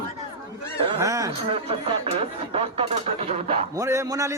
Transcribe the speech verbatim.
হ্যাঁ মোনালি